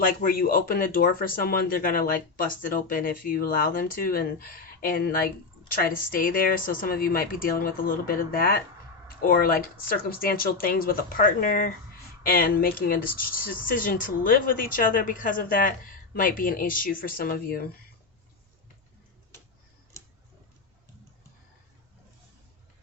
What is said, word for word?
like where you open the door for someone, they're gonna like bust it open if you allow them to, and and like try to stay there. So some of you might be dealing with a little bit of that, or like circumstantial things with a partner and making a decision to live with each other because of that might be an issue for some of you.